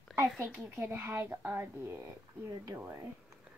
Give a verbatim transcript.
I think you can hang on your, your door.